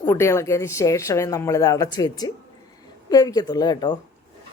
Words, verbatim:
കൂട്ടി ഇളക്കിയതിന് ശേഷമേ നമ്മളിത് അടച്ച് വെച്ച് വേവിക്കത്തുള്ളൂ കേട്ടോ.